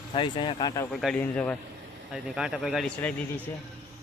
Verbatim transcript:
આવી છે અહીંયા કાંટા ઉપર ગાડી જવાય. આવી કાંટા પર ગાડી ચડાવી દીધી છે.